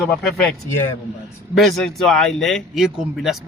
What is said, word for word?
Zoba perfect. Yeah, bombathi. Bese kuthiwa hayi le igumbi las